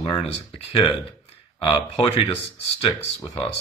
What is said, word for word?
learn as a kid, uh, poetry just sticks with us.